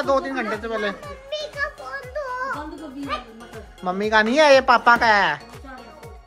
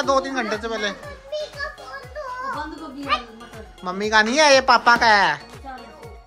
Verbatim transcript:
दो तीन घंटे से पहले। मम्मी का नहीं है, ये पापा का है।